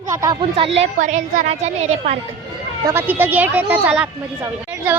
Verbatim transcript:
आता आपण चाललोय परेलचा राजा नेरे पार्क. तेव्हा तिथं गेट आहे तर चला आतमध्ये जाऊया.